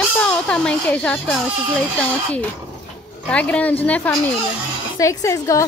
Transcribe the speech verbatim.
Olha o tamanho que já estão, esses leitão aqui. Tá grande, né, família? Sei que vocês gostam.